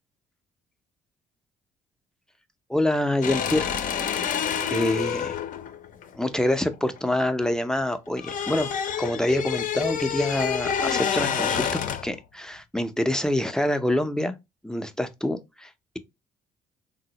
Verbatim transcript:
Hola, Jean-Pierre. Eh, muchas gracias por tomar la llamada. Oye, bueno, como te había comentado, quería hacerte unas consultas porque me interesa viajar a Colombia, donde estás tú.